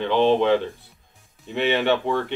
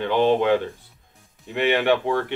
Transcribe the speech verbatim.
in all weathers. You may end up working